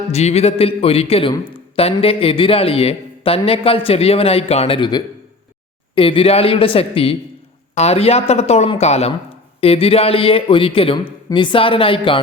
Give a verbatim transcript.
ജീവിതത്തിൽ ഒരിക്കലും തൻ്റെ എതിരാളിയെ തന്നെക്കാൾ ചെറിയവനായി കാണരുത്. എതിരാളിയുടെ ശക്തി അറിയാത്തിടത്തോളം കാലം എതിരാളിയെ ഒരിക്കലും നിസ്സാരനായി കാണരുത്.